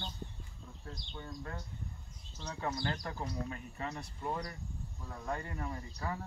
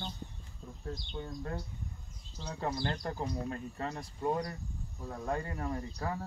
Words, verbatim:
Ustedes pueden ver, es una camioneta como Mexicana Explorer o la Lightning americana.